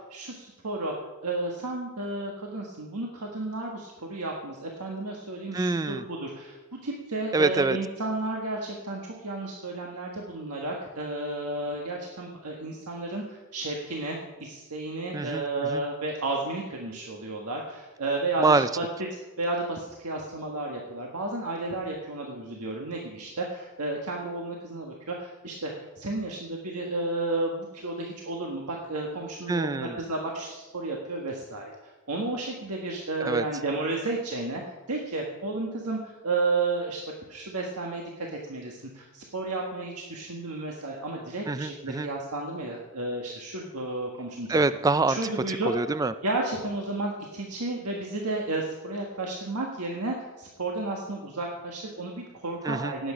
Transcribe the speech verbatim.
şu sporu, eee, sen, eee, kadınsın, bunu kadınlar bu sporu yapmaz. Efendime söyleyeyim, şudur Hımm. budur. Bu tipte, Evet, eee, evet. insanlar gerçekten çok yanlış söylemlerde bulunarak, eee, gerçekten b eee, insanların şevkini, isteğini, Hı hı. Hı hı. eee, ve azmini kırmış oluyorlar, eee, veya da Maalesef. basit veya da basit kıyaslamalar yapıyorlar. Bazen aileler yapıyor, ona da üzülüyorum. Ne gibi işte? Eee, kendi oğluna, kızına bakıyor. İşte, "Senin yaşında biri, eee, bu kiloda hiç olur mu? Bak, eee, komşunun oğluna, Hımm. kızına bak, şu sporu yapıyor." vs. Onu o şekilde bir, eee, yani Evet. demoralize edeceğine de ki, "Oğlum, kızım, eee, işte, bak, şu beslenmeye dikkat etmelisin. Spor yapmayı hiç düşündün mü?" vs. ama Hı direkt bu hı. Hı şekilde hı. kıyaslandırmaya, eee, işte, "Şu, ııı, komşunun çocuğu Evet, daha şuydu antipatik buydu." oluyor, değil mi? Gerçekten o zaman itici ve bizi de, eee, spora yaklaştırmak yerine spordan aslında uzaklaştırıp onu bir korku Hı hı. hâline